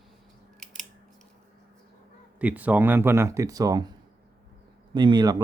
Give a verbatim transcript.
ติดสองนั่นพ่อนะติดสองไม่มีหลัก